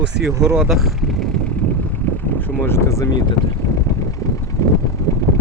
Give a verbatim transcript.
У всіх городах, що можете замітити.